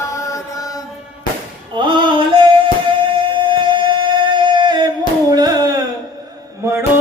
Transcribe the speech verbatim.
आले मूळ म्हणून